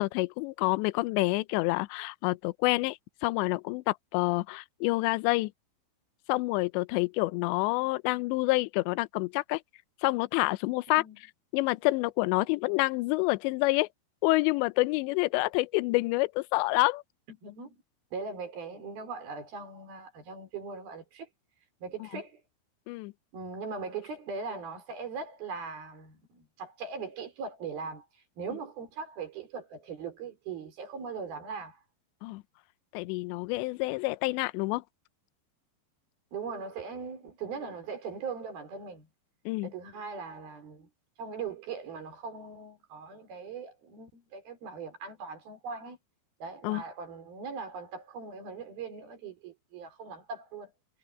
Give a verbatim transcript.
Tớ thấy cũng có mấy con bé, kiểu là, ờ, tớ quen ấy, xong rồi nó cũng tập, ờ, yoga dây. Xong rồi tớ thấy, kiểu, nó đang đu dây, kiểu, nó đang cầm chắc ấy, xong nó thả xuống một phát, Ừm. nhưng mà chân nó của nó thì vẫn đang giữ ở trên dây ấy. Ôi, nhưng mà tớ nhìn như thế tớ đã thấy tiền đình rồi ấy, tớ sợ lắm. Đấy là mấy cái nó, gọi là, ở trong, a, ở trong chuyên môn nó gọi là trick, mấy cái trick. Ừm. Ừm, nhưng mà mấy cái trick đấy là nó sẽ rất là chặt chẽ về kỹ thuật để làm. Nếu Ừm. mà không chắc về kỹ thuật và thể lực ấy thì sẽ không bao giờ dám làm. Ờ, tại vì nó ghễ dễ dễ tai nạn, đúng không? Đúng rồi, nó sẽ thứ nhất là nó dễ chấn thương cho bản thân mình. Cái Ừm. thứ hai là là trong cái điều kiện mà nó không có những cái, ưm, cái cái bảo hiểm an toàn xung quanh ấy. Đấy, Ờ. mà lại còn nhất là còn tập không với huấn luyện viên nữa thì thì thì là không dám tập luôn.